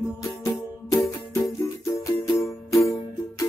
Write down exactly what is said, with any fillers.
(no speech)